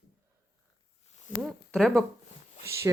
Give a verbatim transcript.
Ну, треба ще